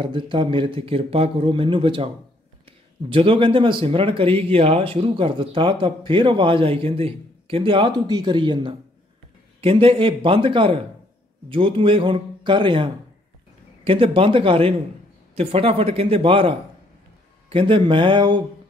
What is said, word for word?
ਕਰ ਦਿੱਤਾ, ਮੇਰੇ ਤੇ ਕਿਰਪਾ ਕਰੋ, ਮੈਨੂੰ ਬਚਾਓ। ਜਦੋਂ ਕਹਿੰਦੇ ਮੈਂ ਸਿਮਰਨ ਕਰੀ ਗਿਆ, ਸ਼ੁਰੂ ਕਰ ਦਿੱਤਾ, ਤਾਂ ਫਿਰ ਆਵਾਜ਼ ਆਈ, ਕਹਿੰਦੇ ਕਹਿੰਦੇ ਆਹ ਤੂੰ ਕੀ ਕਰੀ ਜਾਂਦਾ? ਕਹਿੰਦੇ ਇਹ ਬੰਦ ਕਰ ਜੋ ਤੂੰ ਇਹ ਹੁਣ ਕਰ ਰਿਹਾ, ਕਹਿੰਦੇ ਬੰਦ ਕਰ ਇਹਨੂੰ, ਅਤੇ ਫਟਾਫਟ ਕਹਿੰਦੇ ਬਾਹਰ ਆ। ਕਹਿੰਦੇ ਮੈਂ ਉਹ